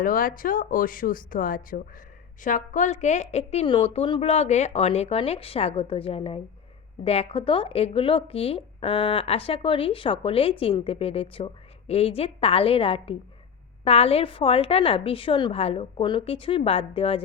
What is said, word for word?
ভালো আছো ও সুস্থ আছো। সকলকে একটি নতুন ব্লগে অনেক অনেক স্বাগত জানাই। দেখো তো এগুলো কি, আশা করি সকলেই চিনতে পেরেছো। এই যে তালের আটি, তালের ফলটা না ভীষণ ভালো, কোনো কিছুই বাদ দেওয়া যায়